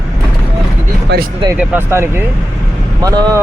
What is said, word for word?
ఇది పరిస్థితి అయితే ప్రస్తుతానికి మనం